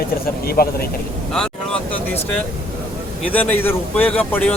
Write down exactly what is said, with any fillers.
sir ಈ ಭಾಗದ ರೈತರಿಗೆ ನಾನು ಹೇಳುವಂಥದ್ದು ಇಷ್ಟೇ, ಇದನ್ನು ಇದರ ಉಪಯೋಗ ಪಡೆಯುವ